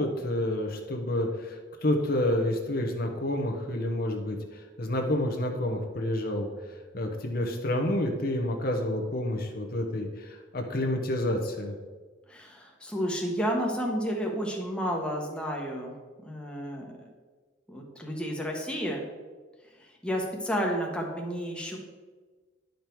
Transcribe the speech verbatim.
Вот, э, чтобы кто-то из твоих знакомых или, может быть, знакомых знакомых приезжал, э, к тебе в страну, и ты им оказывала помощь вот в этой акклиматизации? Слушай, я на самом деле очень мало знаю, э, вот людей из России. Я специально как бы не ищу